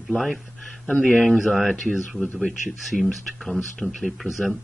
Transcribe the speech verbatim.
life and the anxieties with which it seems to constantly present